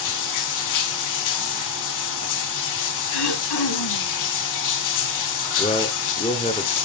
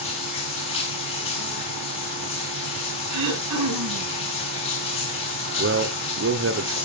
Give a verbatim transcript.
Well, we'll have a